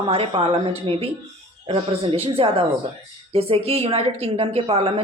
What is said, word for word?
हमारे पार्लियामेंट में भी रिप्रेजेंटेशन ज़्यादा होगा। जैसे कि यूनाइटेड किंगडम के पार्लियामेंट